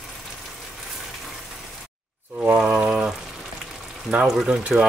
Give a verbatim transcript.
So uh, now we're going to